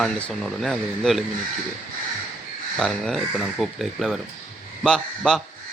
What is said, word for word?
ஆண்டு சொன்ன உடனே அது வந்து எழுப்பி நிற்கிது பாருங்கள். இப்போ நான் கூப்பிட்றதுக்குள்ளே வரும். பா பா